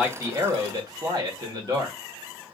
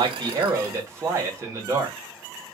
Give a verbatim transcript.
like the arrow that flieth in the dark.